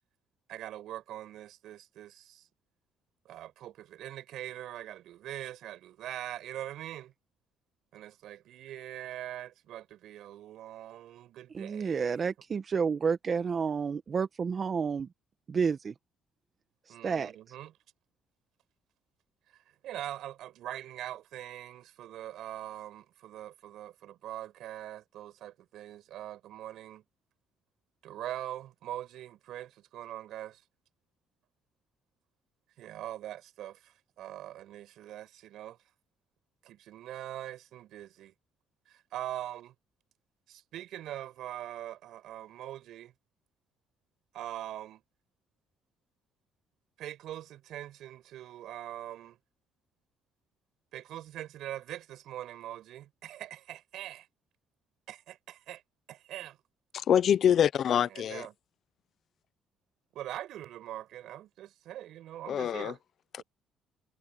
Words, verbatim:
I got to work on this, this, this uh, pull pivot indicator. I got to do this. I got to do that. You know what I mean? And it's like, yeah, it's about to be a long day. Yeah, that keeps your work at home, work from home busy, stacked. Mm-hmm. You know, I, I, writing out things for the um for the for the for the broadcast, those types of things. Uh, good morning, Darrell, Moji, Prince. What's going on, guys? Yeah, all that stuff. Uh, Anisha, that's, you know, keeps you nice and busy. Um, speaking of uh, uh, uh Moji, um, pay close attention to um. Pay close attention to that V I X this morning, Moji. What'd you do to the market? Yeah. What I do to the market, I'm just saying, you know, I'm mm. just here.